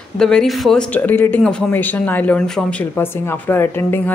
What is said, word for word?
The very first relating affirmation I learned from Shilpa Singh after attending her